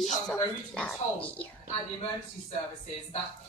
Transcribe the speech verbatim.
We are going to be told at the emergency services that